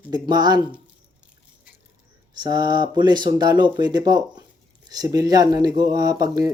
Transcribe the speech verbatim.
digmaan. Sa pulis, sundalo, pwede po. Civilian na nego, uh, pag